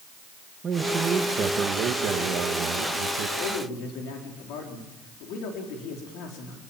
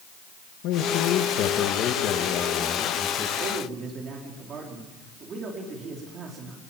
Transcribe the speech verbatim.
Well, you see, separation, uh, it's just. He has been acting for Barton, but we don't think that he is class enough.